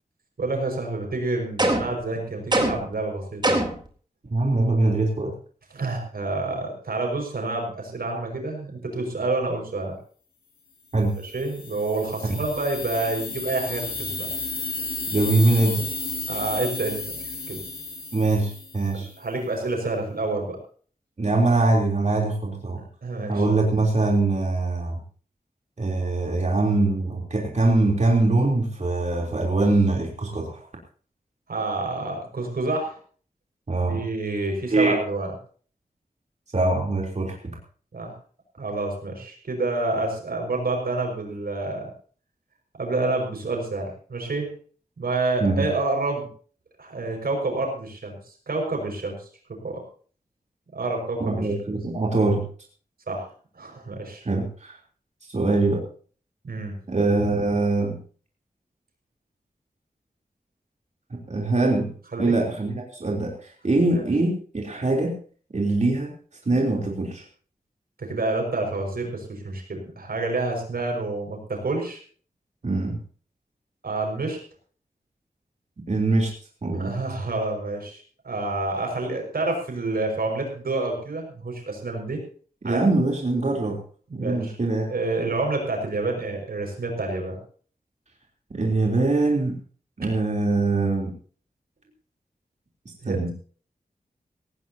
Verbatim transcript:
بقول لك يا صاحبي، ما تيجي انا قاعد زهقان كده، ما تيجي نلعب لعبه بسيطه. يا عم يلا بينا ديت فاضي. آه تعالى بص، هنلعب اسئله عامه كده، انت تقول سؤال وانا اقول سؤال. حلو. ماشي، هو الخسران بقى يبقى يجيب اي حاجه تكسب بقى. ده مين يبدأ؟ آه ابدا انت كده. ماشي ماشي. هليك باسئله سهله في الاول بقى. يا عم أنا عادي أنا عادي خالص أهو. ماشي. هقول لك مثلا آه، آه، يا عم ك- كم كم لون في في ألوان القوس قزح؟ آه قوس قزح. اه. في في سبع الوان. سبعة زي الفل. آه. خلاص ماشي كده. أسأل برضه، ابدا انا بال ابدا انا بسؤال سهل. ماشي. ما مم. ايه اقرب آه، كوكب ارض للشمس؟ كوكب للشمس مش كوكب أرض. اقرب كوكب للشمس. عطارد. صح. ماشي. حلو. سؤالي بقى. امم أه هل خليك. لا خلينا في السؤال ده. ايه ماشي. ايه الحاجة اللي ليها اسنان وما بتاكلش؟ انت كده قلبت على فوازير، بس مش مشكلة. حاجة ليها أسنان وما بتاكلش. مم. آه المشط. المشت مظبوط. آه ماشي. آه أخلي تعرف في ال- في عملات الدول أو كده مش في أسنان دي يا عادي. عم باش نجرب، ايه ماشي. المشكلة يعني؟ آه العملة بتاعت اليابان إيه؟ الرسمية بتاعت اليابان. اليابان. آه... هي استنى.